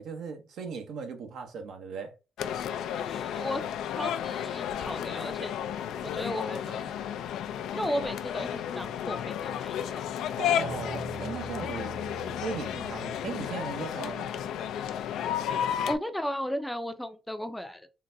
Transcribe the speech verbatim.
就是所以你也根本就不怕生嘛，对不对？我超级吵的，而且我觉得我很因为我每次都是这样破冰的。我在台湾，我在台湾，我从德国回来的。